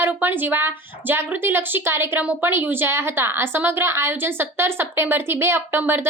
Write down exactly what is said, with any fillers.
વૃક્ષારોપણ જેવા જાગૃતિલક્ષી કાર્યક્રમો પણ યોજાયા હતા। આ સમગ્ર આયોજન સત્તર સપ્ટેમ્બરથી બે ઓક્ટોબર